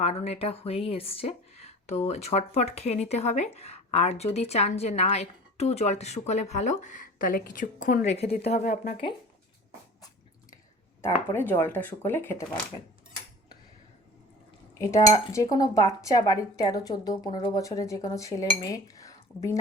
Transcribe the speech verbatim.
কারণ এটা হয়েই এসছে। তো ঝটপট খেয়ে নিতে হবে। আর যদি চান যে না একটু জলটা শুকালে ভালো, তাহলে কিছুক্ষণ রেখে দিতে হবে আপনাকে, তারপরে জলটা শুকোলে খেতে পারবেন। এটা যে কোনো বাচ্চা বাড়ির তেরো চোদ্দো পনেরো বছরের যে কোনো ছেলে মেয়ে বিনা